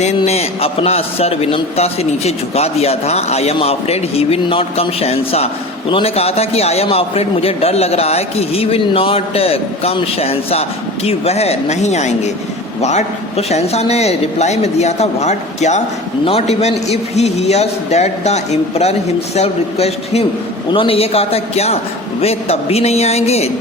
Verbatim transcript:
ने अपना सर विनम्रता से नीचे झुका दिया था। I am afraid he will not come शहंशाह। उन्होंने कहा था कि आई एम अफ्रेड मुझे डर लग रहा है कि ही विल नॉट कम शहंशाह, कि वह नहीं आएंगे। वाट, तो शहंशाह ने रिप्लाई में दिया था वाट, क्या, not even if he hears that the emperor himself request him. उन्होंने ये कहा था क्या वे तब भी नहीं आएंगे